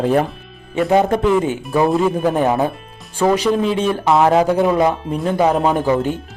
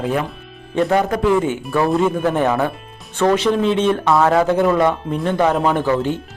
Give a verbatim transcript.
അറിയാം. യഥാർത്ഥ പേര് ഗൗരി എന്ന് തന്നെയാണ്. സോഷ്യൽ മീഡിയയിൽ ആരാധകരുള്ള മിന്നും താരമാണ് ഗൗരി.